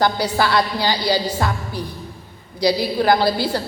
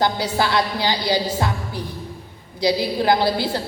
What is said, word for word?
sampai saatnya ia disapih. Jadi kurang lebih